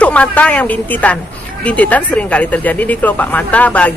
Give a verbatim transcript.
Untuk mata yang bintitan, bintitan seringkali terjadi di kelopak mata bagi